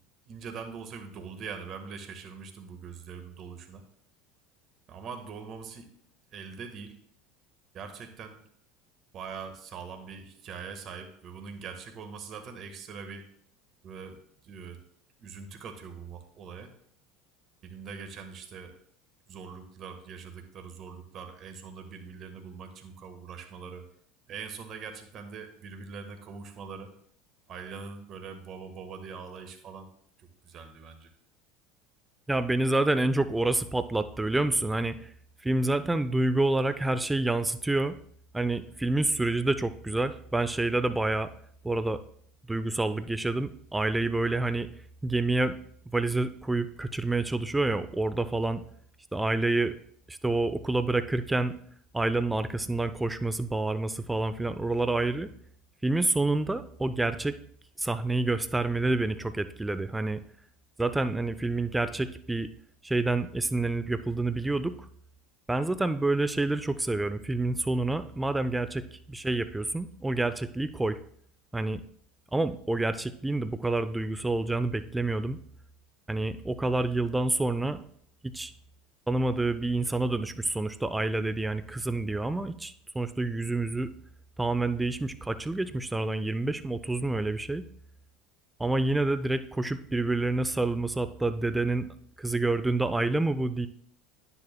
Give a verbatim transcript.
inceden de olsa bir doldu yani. Ben bile şaşırmıştım bu gözlerin doluşuna. Ama dolmaması elde değil. Gerçekten bayağı sağlam bir hikayeye sahip ve bunun gerçek olması zaten ekstra bir ve e, üzüntü katıyor bu olaya. Filmde geçen işte zorluklar, yaşadıkları zorluklar, en sonunda birbirlerini bulmak için bu uğraşmaları ve en sonunda gerçekten de birbirlerine kavuşmaları, Ayla'nın böyle baba baba diye ağlayış falan çok güzeldi bence. Ya beni zaten en çok orası patlattı biliyor musun? Hani film zaten duygu olarak her şeyi yansıtıyor. Hani filmin süreci de çok güzel. Ben şeyde de bayağı bu arada duygusallık yaşadım. Aileyi böyle hani gemiye valize koyup kaçırmaya çalışıyor ya orada falan işte aileyi işte o okula bırakırken Ayla'nın arkasından koşması, bağırması falan filan oralar ayrı. Filmin sonunda o gerçek sahneyi göstermeleri beni çok etkiledi. Hani zaten hani filmin gerçek bir şeyden esinlenip yapıldığını biliyorduk. Ben zaten böyle şeyleri çok seviyorum. Filmin sonuna madem gerçek bir şey yapıyorsun, o gerçekliği koy. Hani ama o gerçekliğin de bu kadar duygusal olacağını beklemiyordum. Hani o kadar yıldan sonra hiç tanımadığı bir insana dönüşmüş sonuçta. Ayla dedi yani kızım diyor ama hiç sonuçta yüzümüzü tamamen değişmiş. Kaç yıl geçmiş aradan, yirmi beş mi otuz mu öyle bir şey. Ama yine de direkt koşup birbirlerine sarılması, hatta dedenin kızı gördüğünde Ayla mı bu deyip